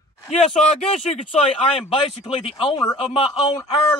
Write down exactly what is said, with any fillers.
Yeah, so I guess you could say I am basically the owner of my own airline.